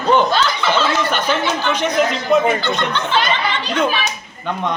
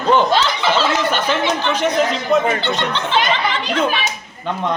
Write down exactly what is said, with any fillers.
O service assignment questions is important questions. ಇದು ನಮ್ಮ